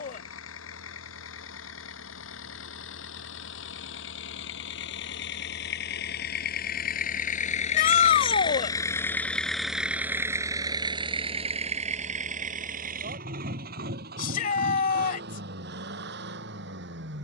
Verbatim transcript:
Shit!